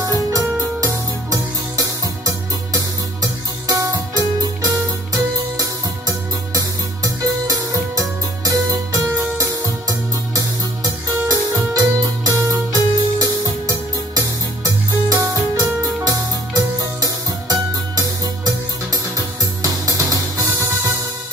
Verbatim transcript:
(no speech)